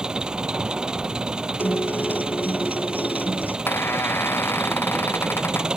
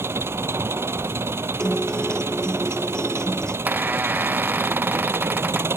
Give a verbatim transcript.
(no speech)